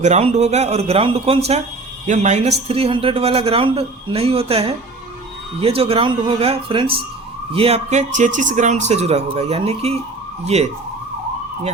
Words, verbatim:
Ground होगा, और ground कौन सा, ये माइनस थ्री हंड्रेड वाला ग्राउंड नहीं होता है। ये जो ग्राउंड होगा फ्रेंड्स, ये आपके चेचिस ग्राउंड से जुड़ा होगा, यानी कि ये